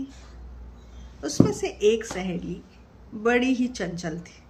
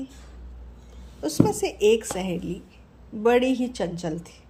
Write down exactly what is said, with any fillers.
उसमें से एक सहेली बड़ी ही चंचल थी।